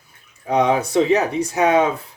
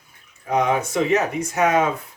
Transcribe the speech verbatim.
Uh, so yeah, these have